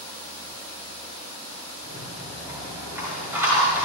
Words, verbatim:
(no speech)